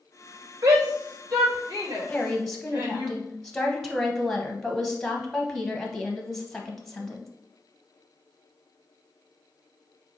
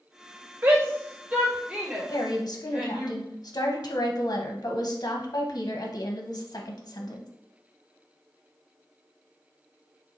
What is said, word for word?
Mister Penis! Harry, the schooner captain, you... started to write the letter, but was stopped by Peter at the end of the second sentence.